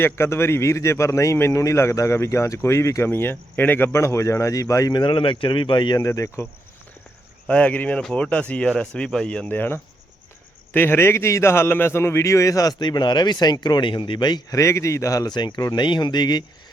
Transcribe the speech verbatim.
ਇੱਕ ਅੱਧ ਵਾਰੀ ਵੀਰ ਜੇ, ਪਰ ਨਹੀਂ ਮੈਨੂੰ ਨਹੀਂ ਲੱਗਦਾਗਾ ਵੀ ਗਾਂ 'ਚ ਕੋਈ ਵੀ ਕਮੀ ਹੈ। ਇਹਨੇ ਗੱਭਣ ਹੋ ਜਾਣਾ ਜੀ। ਬਾਈ ਮਿਨਰਲ ਮਿਕਸਚਰ ਵੀ ਪਾਈ ਜਾਂਦੇ, ਦੇਖੋ ਆ ਐਗਰੀਮੈਨ ਫੋਰਟਾ ਸੀ ਆਰ ਐਸ ਵੀ ਪਾਈ ਜਾਂਦੇ ਹੈ ਨਾ। ਤੇ ਹਰੇਕ ਚੀਜ਼ ਦਾ ਹੱਲ ਮੈਂ ਤੁਹਾਨੂੰ ਵੀਡੀਓ ਇਸ ਵਾਸਤੇ ਹੀ ਬਣਾ ਰਿਹਾ ਵੀ ਸੈਂਕਰੋ ਨਹੀਂ ਹੁੰਦੀ ਬਾਈ, ਹਰੇਕ ਚੀਜ਼ ਦਾ ਹੱਲ ਸੈਂਕਰੋ ਨਹੀਂ ਹੁੰਦੀ ਗੀ।